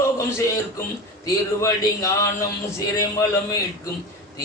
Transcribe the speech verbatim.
சேர்க்கும் திருவடி ஞானம் சிறைமலம் மீட்கும்